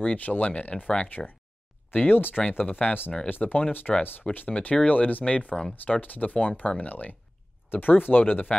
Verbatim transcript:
reach a limit and fracture. The yield strength of a fastener is the point of stress which the material it is made from starts to deform permanently. The proof load of the fastener